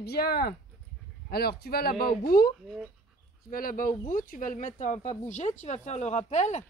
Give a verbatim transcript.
Bien. Alors tu vas là-bas au bout. Tu vas là-bas au bout, tu vas le mettre à pas bouger, tu vas faire le rappel.